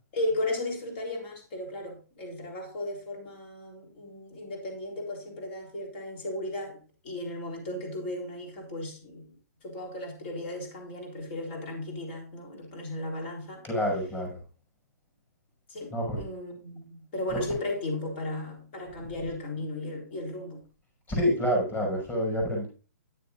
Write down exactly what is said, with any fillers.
Eh, con eso disfrutaría más, pero claro, el trabajo de forma mm, independiente pues siempre da cierta inseguridad y en el momento en que tuve una hija pues supongo que las prioridades cambian y prefieres la tranquilidad, ¿no? Lo pones en la balanza. Claro, claro. Sí, No, porque, mm, pero bueno, por- siempre hay tiempo para, para cambiar el camino y el, y el rumbo. sí, claro, claro, eso ya aprendí.